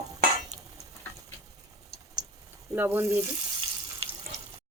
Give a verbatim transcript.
লবণ দিয়ে দিই।